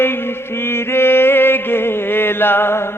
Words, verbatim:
ফিরে গেলাম।